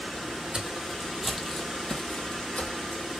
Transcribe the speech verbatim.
(no speech)